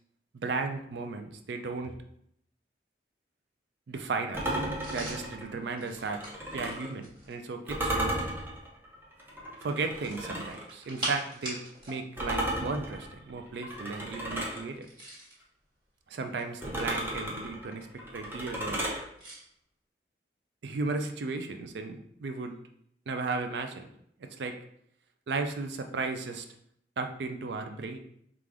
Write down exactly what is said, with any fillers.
blank moments. They don't define us. They are just little reminders that we are human and it's okay to forget things sometimes. In fact, they make life more interesting, more playful, and even more creative. Sometimes the blank can lead to unexpected ideas or humorous situations, and we would never have imagined. It's like life's little surprise just tucked into our brain.